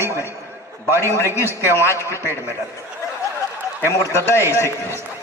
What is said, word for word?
बारी में रही केवाच के पेड़ में रख एम दादा ऐसे